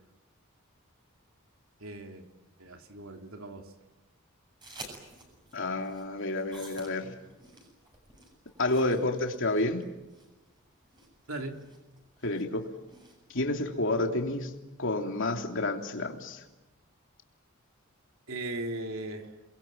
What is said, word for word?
Eh, así que bueno, te toca a vos. A ver, a ver, a ver, a ver. ¿Algo de deportes te va bien? Dale. Federico. ¿Quién es el jugador de tenis con más Grand Slams? Eh,